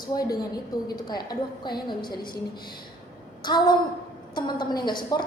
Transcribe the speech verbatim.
sesuai dengan itu gitu, kayak aduh aku kayaknya nggak bisa di sini. Kalau teman-teman yang nggak support